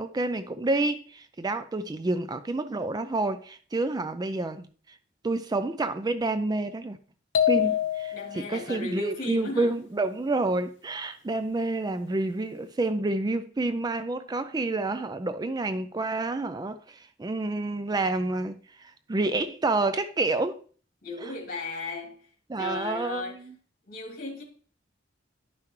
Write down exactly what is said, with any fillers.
ok mình cũng đi. Thì đó, tôi chỉ dừng ở cái mức độ đó thôi. Chứ hả bây giờ tôi sống trọn với đam mê đó là phim. Đam chỉ có xem review phim. phim Đúng rồi, đam mê làm review, xem review phim. Mai mốt có khi là họ đổi ngành qua họ um, làm reactor các kiểu. Dữ vậy bà. Trời ơi, nhiều khi